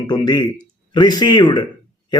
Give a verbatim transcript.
ఉంటుంది. రిసీవ్డ్